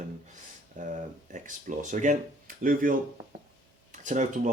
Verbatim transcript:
and uh, explore. So again, Louisville, it's an open world